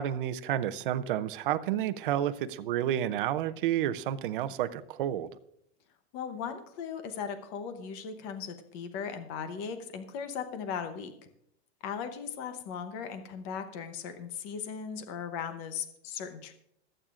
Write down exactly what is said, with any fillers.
having these kind of symptoms, how can they tell if it's really an allergy or something else like a cold? Well, one clue is that a cold usually comes with fever and body aches and clears up in about a week. Allergies last longer and come back during certain seasons or around those certain